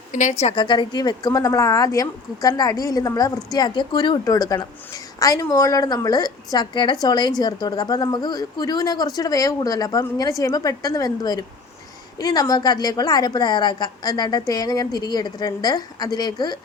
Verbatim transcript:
പിന്നെ ചക്കക്കറിക്ക് വെക്കുമ്പോൾ നമ്മൾ ആദ്യം കുക്കറിൻ്റെ അടിയിൽ നമ്മൾ വൃത്തിയാക്കിയ കുരു ഇട്ട് കൊടുക്കണം. അതിന് മുകളിലോട് നമ്മൾ ചക്കയുടെ ചുളയും ചേർത്ത് കൊടുക്കുക. അപ്പോൾ നമുക്ക് കുരുവിനെ കുറച്ചുകൂടെ വേവ് കൂടുതലല്ല, അപ്പം ഇങ്ങനെ ചെയ്യുമ്പോൾ പെട്ടെന്ന് വെന്ത് വരും. ഇനി നമുക്ക് അതിലേക്കുള്ള അരപ്പ് തയ്യാറാക്കാം. എന്താണ്ട് തേങ്ങ ഞാൻ തിരികെ എടുത്തിട്ടുണ്ട്. അതിലേക്ക്